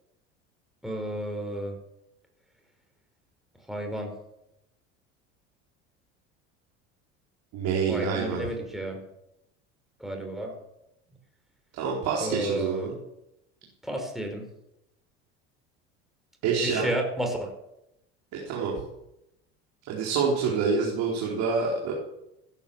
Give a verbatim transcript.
Ee, hayvan. O M hayvanı hayvan. bilemedik ya galiba. Tamam, pas geçelim Ee, onu. pas diyelim. Eşya. Eşya masa. E tamam. Hadi son turdayız. Bu turda